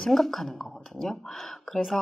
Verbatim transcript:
심각하는 거거든요. 그래서